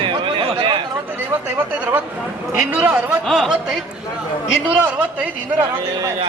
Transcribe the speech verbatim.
ಇನ್ನೂರ ಅರವತ್ತೈದು ಇನ್ನೂರ ಅರವತ್ತೈದು ಇನ್ನೂರ ಅರವತ್ತೈದು